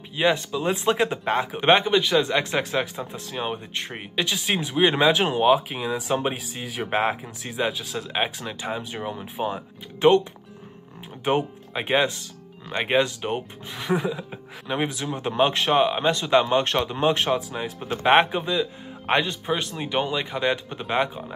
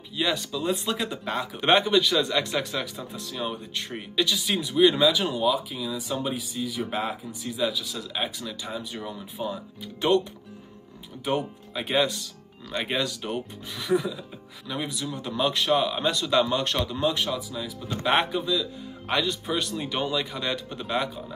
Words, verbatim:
Yes, but let's look at the back of it. The back of it says X X X Tentacion with a tree. It just seems weird. Imagine walking and then somebody sees your back and sees that it just says X and a Times New Roman font. Dope. Dope, I guess. I guess dope. Now we have a zoom of the mugshot. I messed with that mugshot. The mugshot's nice, but the back of it, I just personally don't like how they had to put the back on.